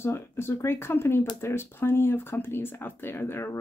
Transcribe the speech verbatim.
So it's a great company, but there's plenty of companies out there that are